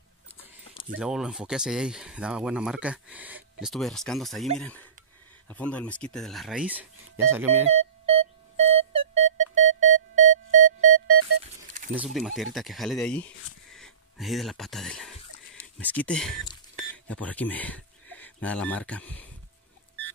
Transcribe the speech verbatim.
Y luego lo enfoqué hacia ahí, daba buena marca. Le estuve rascando hasta ahí, miren. Al fondo del mezquite de la raíz. Ya salió, miren. En esa última tierrita que jalé de ahí. De ahí de la pata del mezquite. Ya por aquí me, me da la marca.